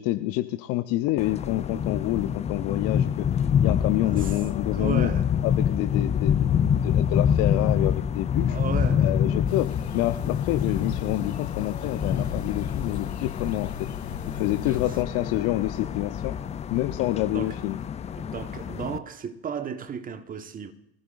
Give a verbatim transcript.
J'étais traumatisé et quand, quand on roule, quand on voyage, qu'il y a un camion devant, devant ouais. nous avec des, des, des, de, de la ferraille, avec des bûches, ouais. euh, j'ai peur. Mais après, je, je me suis rendu compte que mon frère n'a pas vu le film, mais le pire comment en fait. Il faisait toujours attention à ce genre de situation, même sans regarder donc, le film. Donc, donc c'est pas des trucs impossibles.